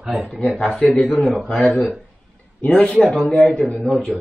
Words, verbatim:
はい、可能性できるにもかかわらず、イノシシが飛んで歩いてる農地を